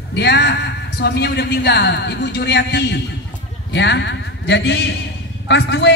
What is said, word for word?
Dia suaminya udah meninggal, Ibu Juriati, ya. Jadi kelas dua